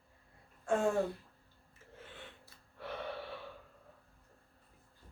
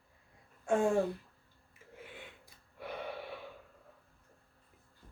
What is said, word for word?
Um,